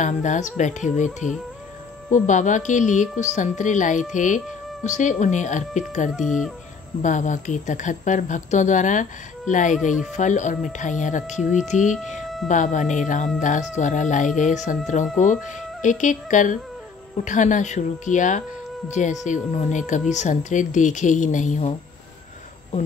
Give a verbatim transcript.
रामदास बैठे हुए थे। वो बाबा के लिए कुछ संतरे लाए थे, उसे उन्हें अर्पित कर दिए। बाबा के तखत पर भक्तों द्वारा लाई गई फल और मिठाइयाँ रखी हुई थी। बाबा ने रामदास द्वारा लाए गए संतरों को एक एक कर उठाना शुरू किया, जैसे उन्होंने कभी संतरे देखे ही नहीं हो।